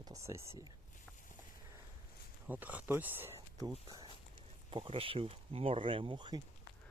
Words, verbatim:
фотосесії. От хтось тут покрошив моремухи.